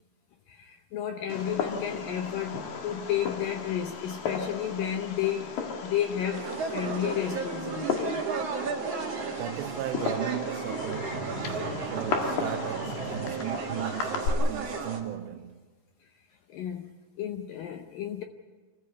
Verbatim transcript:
Not everyone can afford to take that risk, especially when they they have family responsibility. That is why government support for startups and small businesses is important. Uh, in, uh, in